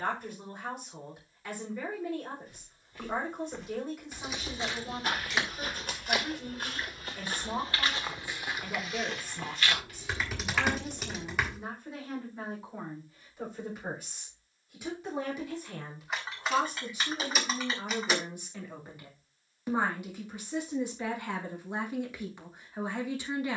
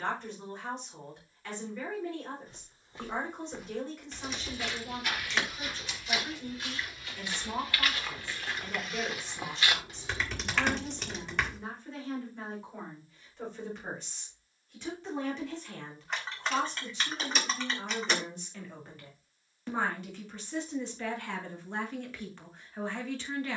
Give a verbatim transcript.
Doctor's Little Household, as in very many others, the articles of daily consumption that were wanted were purchased every evening in small quantities and at very small shops. He held out his hand, not for the hand of Malicorne, but for the purse. He took the lamp in his hand, crossed the two intervening outer rooms, and opened it. Mind, if you persist in this bad habit of laughing at people, I will have you turned out.